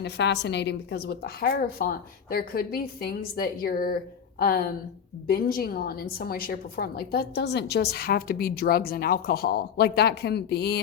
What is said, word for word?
fascinating because with the Hierophant, there could be things that you're um, binging on in some way, shape, or form. Like that doesn't just have to be drugs and alcohol. Like that can be